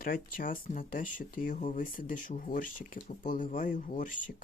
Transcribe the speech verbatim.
трать час на те, що ти його висадиш у горщики, пополивай у горщик.